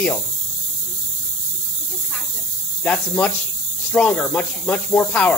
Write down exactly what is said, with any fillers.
feel. That's much stronger, much, much more power.